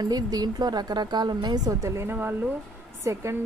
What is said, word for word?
అండి దీంట్లో రకరకాలు ఉన్నాయి. సో తెలియని వాళ్ళు సెకండ్